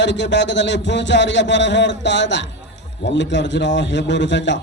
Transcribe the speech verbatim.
ಭಾಗದಲ್ಲಿ ಪೂಜಾರಿಯ ಬರಹೋರ್ತಾ ಇದೆ ಮಲ್ಲಿಕಾರ್ಜುನ ಹೆಬ್ಬೂರು ತಂಡ.